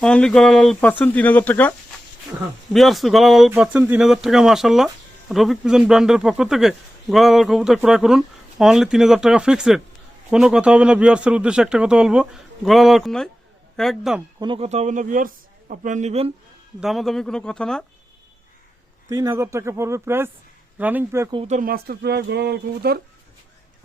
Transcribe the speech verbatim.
Only গলালাল পাচ্ছেন তিন হাজার টাকা। ভিউয়ার্স গলালাল পাচ্ছেন তিন হাজার টাকা মাশাআল্লাহ। রফিক পিজন ব্র্যান্ডের পক্ষ থেকে গলালাল কবুতর ক্রয় করুন অনলি তিন হাজার টাকা ফিক্স রেট। কোনো কথা হবে না ভিউয়ার্সের উদ্দেশ্যে একটা কথা বলবো, গলালাল নাই একদম কোনো কথা হবে না ভিউয়ার্স, আপনারা নেবেন দামাদামি কোনো কথা না। তিন হাজার টাকা পড়বে প্রাইস। রানিং পেয়ার কবুতর, মাস্টার পেয়ার গলালাল কবুতর।